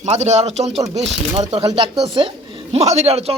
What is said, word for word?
মাদিরা আরো চঞ্চল বেশি, নরে তোর খালি ডাকতেছে মাদিরা আরো